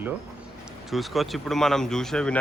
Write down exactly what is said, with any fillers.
చూసుకోవచ్చు ఇప్పుడు మనం చూసే వినాయక